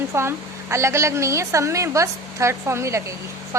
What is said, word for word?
Form अलग अलग नहीं है, सब में बस थर्ड फॉर्म ही लगेगी।